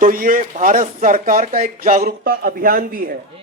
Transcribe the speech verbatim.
तो ये भारत सरकार का एक जागरूकता अभियान भी है।